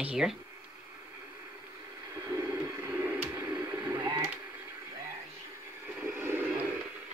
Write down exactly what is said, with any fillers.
here.